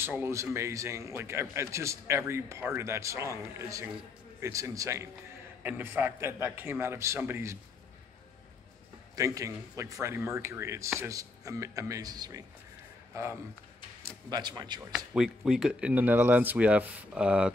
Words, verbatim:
solo is amazing. Like, I, I just every part of that song is in, it's insane. And the fact that that came out of somebody's thinking, like Freddie Mercury, it's just am- amazes me. Um, that's my choice. We we in the Netherlands we have uh,